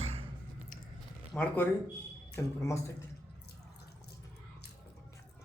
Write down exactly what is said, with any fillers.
ಮಾಡ್ಕೋರಿ ತಿನ್ಕೊರಿ, ಮಸ್ತ್ ಐತಿ.